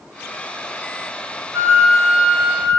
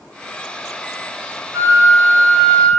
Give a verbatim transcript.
(no speech)